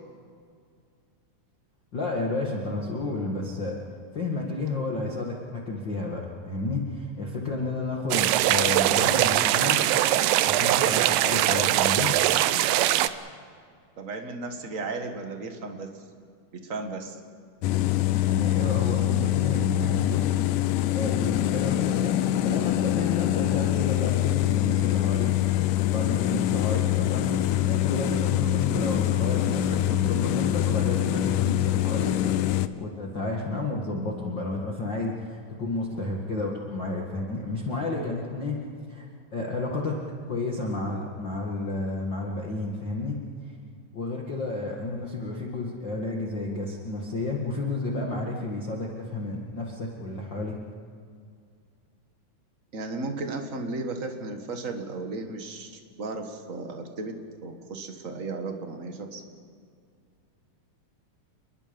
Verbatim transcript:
لا يا باشا، انت مسؤول، بس فهمك ليه هو اللي هيساعدك تتحكم فيها بقى، فاهمني؟ الفكرة اننا ناخد آه، نقسم المهام وفي نفس الوقت نشوف هو فاهمني. طب علم النفس بيعالج ولا بيفهم بس؟ بيتفهم بس. يعني هو بص في حاجة اسمها بص، آه، الكلام الكلام الكلام هتلاقيه في نفسك سهل كده بقى، تمسك تمسك المايك وبعدين تمسك المايك مثلا، يعني لازم تاخد تمسك الأول تغير من نفسك وتظبط نفسك وبعدين تبتدي تمسك المايك وتتعايش معاهم وتظبطهم بقى. لو انت مثلا عايز تكون مصلح كده وتكون معالج، فاهمني؟ مش معالج يعني، تكون ايه، آه، علاقاتك كويسة مع ال مع ال مع الباقيين، فاهمني؟ وغير كده آه، علم النفس بيبقى فيه جزء علاجي زي الجلسات النفسية، وفي جزء بقى معرفي بيساعدك تفهم نفسك واللي حواليك. يعني ممكن أفهم ليه بخاف من الفشل أو ليه مش بعرف أرتبط أو أخش في أي علاقة مع أي شخص.